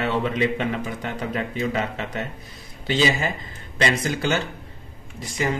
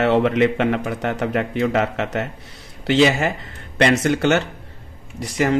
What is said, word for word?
Overlap करना पड़ता है, तब जाके वो डार्क आता है। तो यह है पेंसिल कलर, जिससे हम